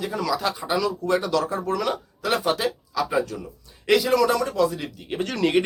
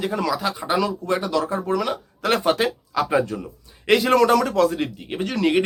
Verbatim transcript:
যেখানে মাথা খাটানোর খুব একটা দরকার পড়বে না, তাহলে ফতে আপনার জন্য। এই ছিল মোটামুটি পজিটিভ দিক। এবার যদি নেগেটিভ